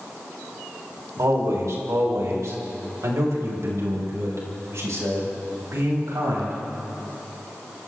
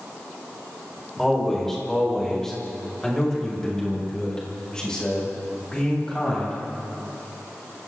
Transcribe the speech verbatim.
Always, always. I know that you've been doing good, she said. Being kind.